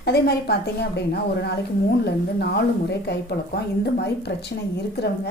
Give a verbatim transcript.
அதே மாதிரி பார்த்தீங்க அப்படின்னா ஒரு நாளைக்கு மூணுலேருந்து நாலு முறை கைப்பழக்கம் இந்த மாதிரி பிரச்சனை இருக்கிறவங்க